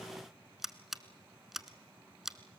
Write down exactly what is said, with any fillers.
(no speech)